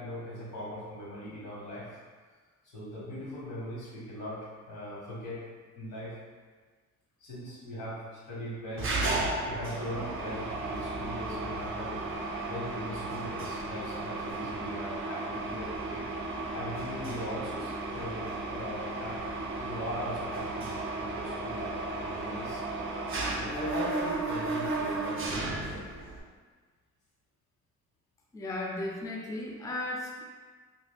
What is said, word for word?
is a form of memory in our life. So the beautiful memories we cannot uh, forget in life. Since we have studied well, we have learned well in the schools, we have worked in the schools, and some of the things we have had to do. And we will also uh, have, you are also happy with those memories. Yeah, definitely. At